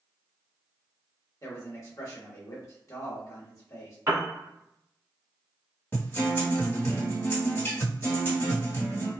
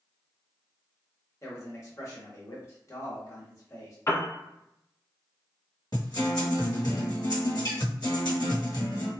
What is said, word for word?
There was an expression of a whipped dog on his face.